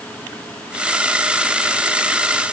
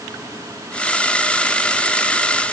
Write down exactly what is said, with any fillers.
(no speech)